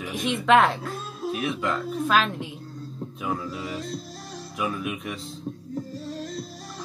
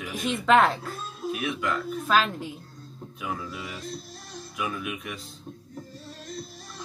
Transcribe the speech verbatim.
He's back. He is back. Finally. Joyner Lewis. Joyner Lucas.